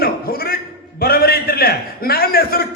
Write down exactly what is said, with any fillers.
ಹೌದ್ರಿ ಬರೋಬರಿ ಇದ್ರಲ್ಲ ನನ್ನ ಹೆಸರು